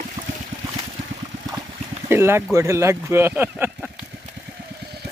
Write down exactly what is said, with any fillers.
লাগ গো লাগ গো